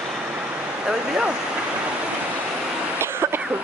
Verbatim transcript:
Até o vídeo.